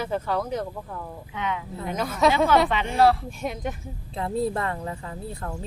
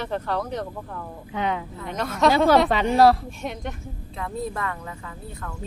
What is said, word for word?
กับเขาเดียวกับพวกเขาค่ะแล้วเนาะแล้วความฝันเนาะเห็นจ้ะก็มีบ้างแล้วค่ะมีเขา